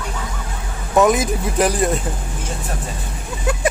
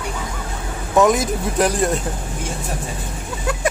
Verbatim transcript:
Poli di Budalia ya? Iya,